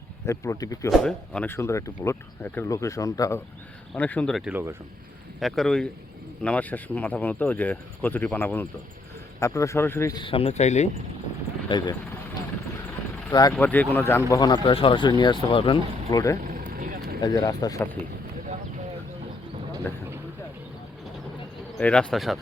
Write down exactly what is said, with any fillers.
এই প্লটটি বিক্রি হবে। অনেক সুন্দর একটি প্লট, একের লোকেশনটা অনেক সুন্দর একটি লোকেশন, একের ওই নামার শেষ মাথা পর্যন্ত ওই যে কচুরি পানা পর্যন্ত। আপনারা সরাসরি সামনে চাইলেই এই যে ট্রাক বা যে কোনো যানবাহন আপনারা সরাসরি নিয়ে আসতে পারবেন প্লটে। এই যে রাস্তার সাথেই দেখেন, এই রাস্তার সাথে